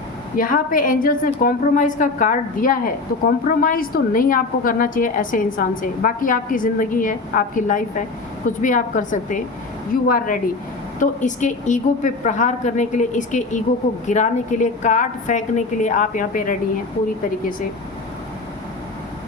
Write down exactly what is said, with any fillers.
यहाँ पे एंजल्स ने कॉम्प्रोमाइज़ का कार्ड दिया है, तो कॉम्प्रोमाइज़ तो नहीं आपको करना चाहिए ऐसे इंसान से। बाकी आपकी ज़िंदगी है, आपकी लाइफ है, कुछ भी आप कर सकते हैं। You are ready. तो इसके ईगो पे प्रहार करने के लिए, इसके ईगो को गिराने के लिए, कार्ड फेंकने के लिए आप यहाँ पे रेडी हैं पूरी तरीके से।